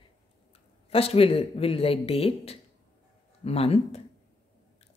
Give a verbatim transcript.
First we'll, we'll write date, month,